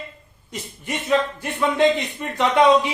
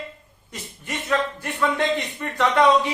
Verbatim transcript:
जिस जिस बंदे की स्पीड ज्यादा होगी